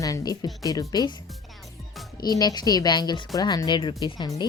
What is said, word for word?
అండి fifty rupees. ఈ next ఈ బ్యాంగిల్స్ కూడా హండ్రెడ్ రూపీస్ అండి.